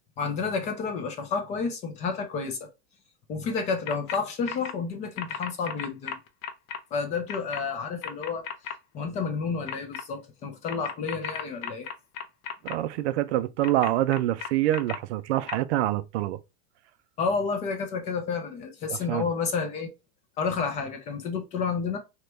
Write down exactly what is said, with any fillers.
وعندنا دكاترة بيبقى شرحها كويس وامتحاناتها كويسة، وفي دكاترة ما بتعرفش تشرح وتجيب لك امتحان صعب جدا. فده بتبقى عارف اللي هو، هو انت مجنون ولا ايه بالظبط؟ انت مختل عقليا يعني ولا ايه؟ اه، في دكاترة بتطلع عقدها النفسية اللي حصلت لها في حياتها على الطلبة. اه والله في دكاترة كده فعلا، يعني تحس ان فاهم. هو مثلا ايه. اقول لك على حاجة، كان في دكتور عندنا